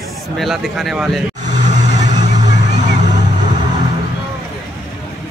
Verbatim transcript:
मेला दिखाने वाले हैं।